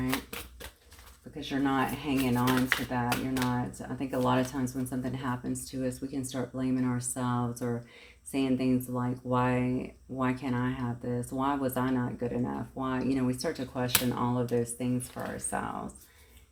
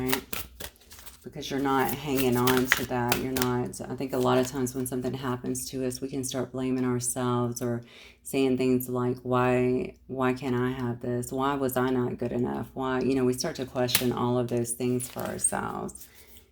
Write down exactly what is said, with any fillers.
right? Because you're not hanging on to that. You're not, I think a lot of times when something happens to us, we can start blaming ourselves or saying things like, why, why can't I have this? Why was I not good enough? Why, you know, we start to question all of those things for ourselves.